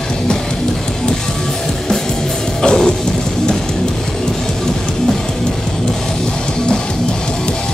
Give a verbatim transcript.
Oh!